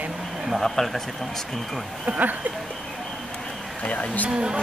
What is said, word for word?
Makapal kasi itong skin ko eh. Kaya ayos na.